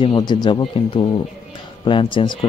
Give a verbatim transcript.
মসজিদ যাব, কিন্তু প্ল্যান চেঞ্জ করে